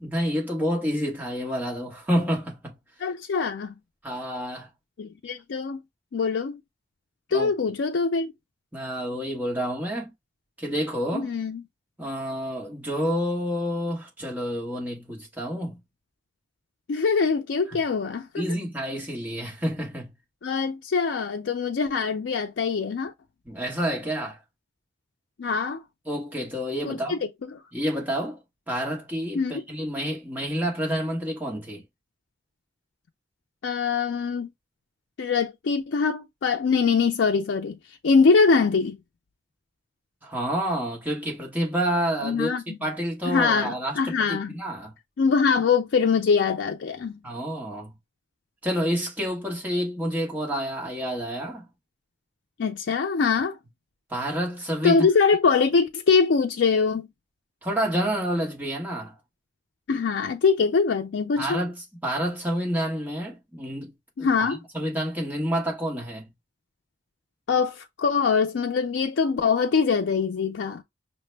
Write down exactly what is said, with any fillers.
नहीं, ये तो बहुत इजी था, ये वाला तो। अच्छा, हाँ। ठीक है तो बोलो, ओ, तुम पूछो तो फिर। आ, वही बोल रहा हूँ मैं कि देखो, हम्म। आ, जो, चलो वो नहीं पूछता हूँ। क्यों, क्या हुआ? इजी था इसीलिए। अच्छा, तो मुझे हार्ड भी आता ही है, हाँ। ऐसा है क्या? हाँ, ओके, तो ये पूछ के बताओ। देखो। ये बताओ, भारत की हम्म। पहली महि, महिला प्रधानमंत्री कौन थी? अम, प्रतिभा पर, नहीं नहीं नहीं, सॉरी सॉरी, इंदिरा गांधी। हाँ, क्योंकि प्रतिभा हाँ देव सिंह पाटिल तो हाँ राष्ट्रपति हाँ। थी ना। हाँ, वो फिर मुझे याद आ गया। हाँ, चलो इसके ऊपर से एक मुझे एक और आया, याद आया। अच्छा, हाँ। भारत तुम तो सारे संविधान। पॉलिटिक्स के ही पूछ रहे हो। थोड़ा जनरल नॉलेज भी है ना। हाँ ठीक है, कोई बात नहीं, पूछो। भारत भारत संविधान में, हाँ, भारत संविधान के निर्माता कौन है? ऑफ कोर्स, मतलब ये तो बहुत ही ज्यादा इजी था।